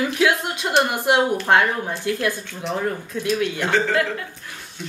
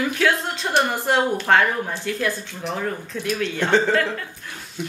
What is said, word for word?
平时吃的那是五花肉嘛，今天是猪脑肉，肯定不一样。